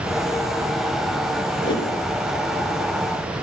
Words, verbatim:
(no speech)